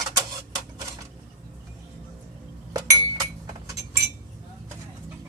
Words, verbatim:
(no speech)